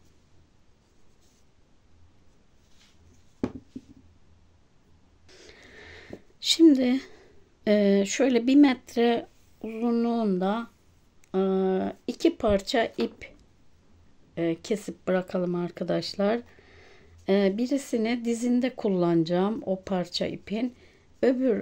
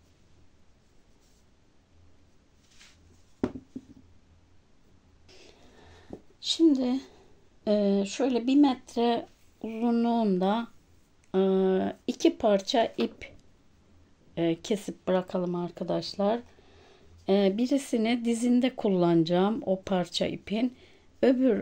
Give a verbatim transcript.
Şimdi şöyle bir metre uzunluğunda iki parça ip kesip bırakalım arkadaşlar. Birisini dizinde kullanacağım o parça ipin. Öbür